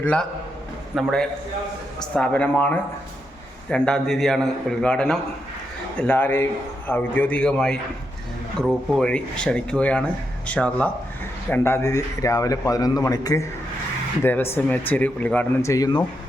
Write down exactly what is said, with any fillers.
ഉള്ള നമ്മുടെ സ്ഥാപനമാണ്. രണ്ടാം തീയതിയാണ് ഉദ്ഘാടനം. എല്ലാവരെയും ഔദ്യോഗികമായി ഗ്രൂപ്പ് വഴി ക്ഷണിക്കുകയാണ്. ഇൻഷാ അല്ലാഹ് രണ്ടാം തീയതി രാവിലെ പതിനൊന്ന് മണിക്ക് ദേവസ്വം മേച്ചേരി ഉദ്ഘാടനം ചെയ്യുന്നു.